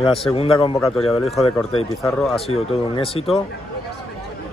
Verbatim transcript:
La segunda convocatoria del hijo de Cortés y Pizarro ha sido todo un éxito.